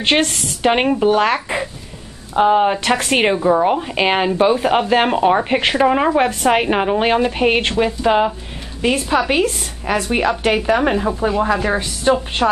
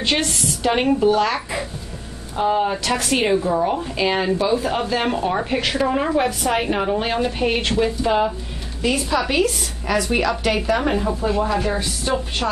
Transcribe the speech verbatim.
Just stunning black uh, tuxedo girl, and both of them are pictured on our website, not only on the page with uh, these puppies as we update them, and hopefully we'll have their still shot